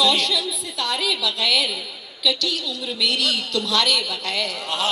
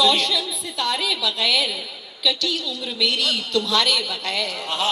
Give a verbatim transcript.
रोशन सितारे बगैर, कटी उम्र मेरी तुम्हारे बगैर।